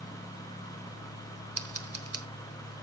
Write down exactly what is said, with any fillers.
(no speech)